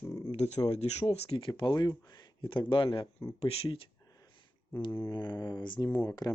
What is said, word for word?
до цього дійшов, скільки палив і так далі. Пишіть, зніму окремо